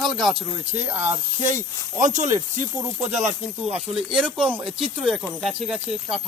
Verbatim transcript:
কাঁঠাল গাছ রয়েছে। আর সেই অঞ্চলের শ্রীপুর উপজেলা কিন্তু আসলে এরকম চিত্র এখন, গাছে গাছে কাঁঠাল